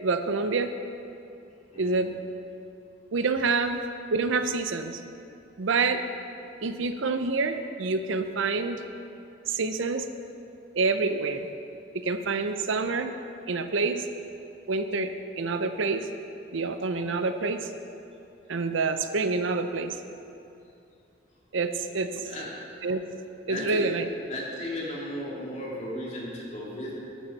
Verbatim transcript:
But Colombia, is it? We don't have we don't have seasons, but if you come here, you can find seasons everywhere. You can find summer in a place, winter in another place, the autumn in another place, and the spring in another place. It's it's it's it's really nice. That, that's even a more more of a reason to go visit.